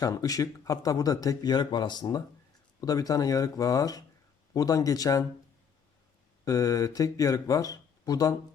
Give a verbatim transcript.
çıkan ışık. Hatta burada tek bir yarık var aslında. Burada bir tane yarık var. Buradan geçen e, tek bir yarık var. Buradan